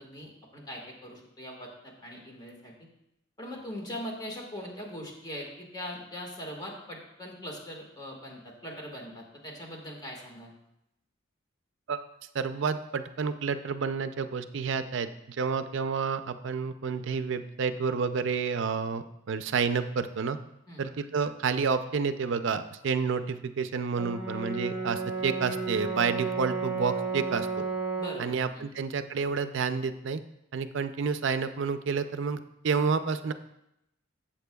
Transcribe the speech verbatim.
तुम्ही आपण काय-काय करू शकतो या WhatsApp आणि ईमेलसाठी. पण मग तुमच्या मते अशा कोणत्या गोष्टी आहेत, की त्या त्या सर्वात पटकन क्लस्टर अ, बनतात, क्लटर बनतात. तर त्याच्याबद्दल काय सांगाल? अ, सर्वात पटकन क्लटर बनण्याच्या गोष्टी ह्याच आहेत. जेव्हा-केव्हा आपण कोणत्याही वेबसाईटवर वगैरे अ, साइन अप करतो ना, हं. तर तिथं खाली ऑप्शन येते बघा, सेंड नोटिफिकेशन म्हणून पण म्हणजे असं चेक असते. बाय डिफॉल्ट तो बॉक्स चेक असतो बरोबर. आणि आपण हं. त्यांच्याकडे एवढं ध्यान देत नाही आणि कंटिन्यू साइन अप म्हणून केलं तर मग तेव्हापासून